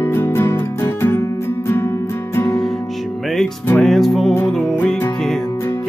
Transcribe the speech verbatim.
She makes plans for the weekend.